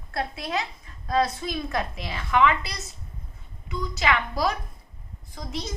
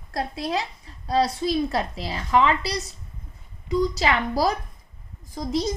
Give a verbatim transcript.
करते हैं, swim uh, करते हैं. Heart is two chambered, so these